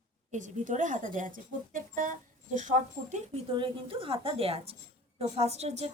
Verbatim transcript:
এই যে ভিতরে হাতা দেওয়া আছে, প্রত্যেকটা যে শর্ট কুর্তির ভিতরে কিন্তু হাতা দেওয়া আছে। তো ফার্স্টের যে